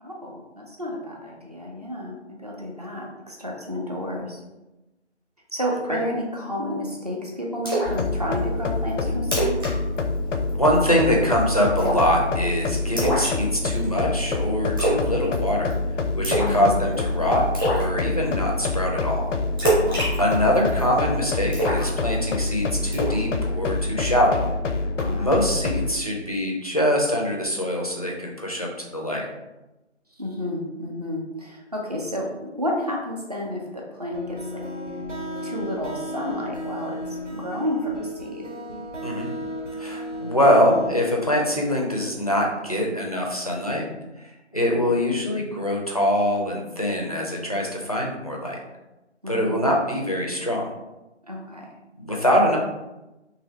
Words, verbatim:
Oh, that's not a bad idea. Yeah, maybe I'll do that. Like start some indoors. So, are there Great. any common mistakes people make when trying to grow plants from seeds? One thing that comes up a lot is giving seeds too much or too little water, which can cause them to rot or even not sprout at all. Another common mistake is planting seeds too deep or too shallow. Most seeds should be just under the soil so they can push up to the light. Mm-hmm, mm-hmm. Okay, so what happens then if the plant gets like too little sunlight while it's growing from a seed? Mhm. Well, if a plant seedling does not get enough sunlight, it will usually grow tall and thin as it tries to find more light, but it will Mm-hmm. not be very strong. Okay. Without enough